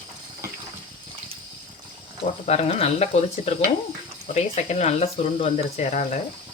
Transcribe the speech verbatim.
போட்டு பாருங்கள், நல்லா கொதிச்சிட்ருக்கும். ஒரே செகண்டில் நல்லா சுருண்டு வந்துருச்சு இறால்.